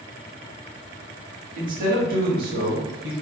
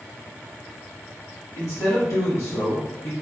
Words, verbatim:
Instead of doing so, he